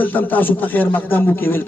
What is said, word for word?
تم تاسو ته خیر مقدم وکوي.